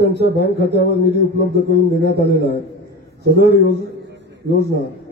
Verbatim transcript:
त्यांच्या बँक खात्यावर निधी उपलब्ध करून देण्यात आलेला आहे. सदर योजना